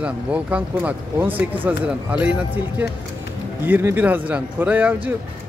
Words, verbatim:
Volkan Konak on sekiz Haziran Aleyna Tilki, yirmi bir Haziran Koray Avcı,